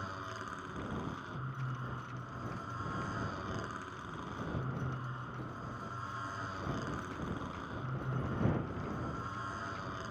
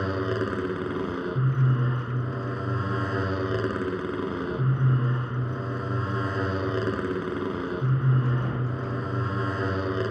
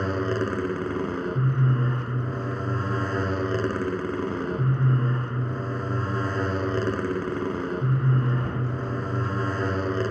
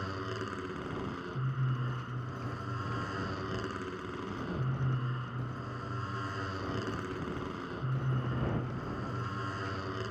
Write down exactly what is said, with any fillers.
(no speech)